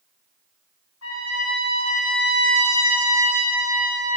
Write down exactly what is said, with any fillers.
(no speech)